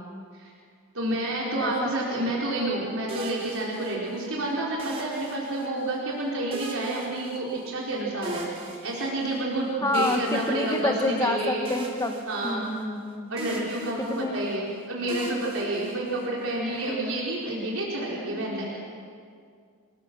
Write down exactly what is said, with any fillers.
तो मैं तो मैं आपके समझ साथ मैं तो सकती ये हूँ। मैं तो लेके जाने को रेडी हूँ। उसके बाद ना फिर पता है मेरे पास में वो होगा कि अपन कहीं भी जाएँ अपनी वो इच्छा के अनुसार जाएँ। ऐसा नहीं कि अपन को वेट हाँ, करना कितनी पड़ेगा भी बस बजे के जा लिए। सकते हैं कब हाँ, हुँ, और लड़कियों का आपको कितने पता ही है और मेरा तो पता ही है कि भाई कपड़े पहनेंगे अब ये नहीं ये नहीं अच्छा लगा ये पहनना है।